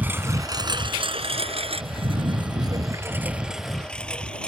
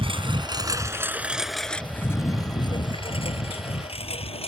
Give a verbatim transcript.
(no speech)